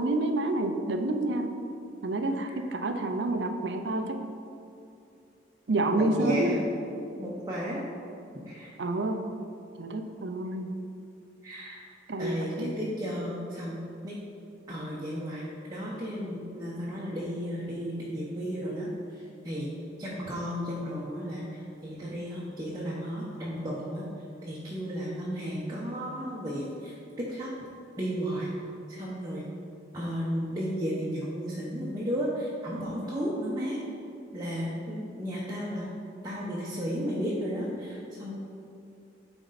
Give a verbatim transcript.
biết mấy má này đỉnh lắm nha. Mình nói cái, cái cỡ thằng đó mà gặp mẹ tao chắc dọn đi sớm. Một má. Ờ, trời đất ơi. Ê, cái tiếp cho xong mấy ờ vậy ngoài đó cái là tao nói là đi đi đi về khuya rồi đó, thì chăm con chăm đồ á là chị tao đi không, chị tao làm hết trong tuần á, thì kêu là ngân hàng có việc tiếp khách đi hoài, xong rồi ờ, đi về thì dọn xỉn mấy đứa, ổng bỏ thuốc nữa má, là nhà tao là tao bị sủy mày biết rồi đó, xong